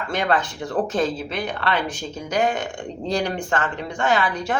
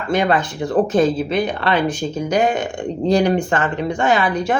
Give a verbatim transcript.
yapmaya başlayacağız. Okey gibi aynı şekilde yeni misafirimizi ayarlayacağız.